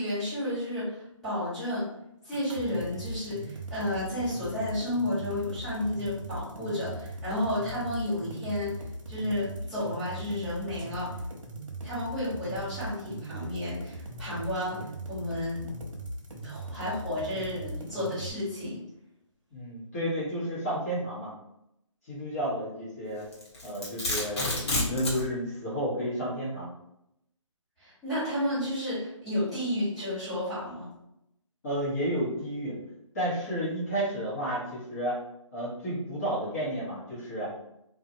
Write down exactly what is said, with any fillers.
是不是就是保证借事人就是呃在所在的生活中有上帝就是保护着，然后他们有一天就是走了，就是人没了，他们会回到上帝旁边旁观我们还活着人做的事情。嗯，对对，就是上天堂嘛。基督教的这些呃，就是理论就是死后可以上天堂。那他们就是有地狱这个说法吗？呃，也有地狱，但是一开始的话，其实呃最古早的概念嘛，就是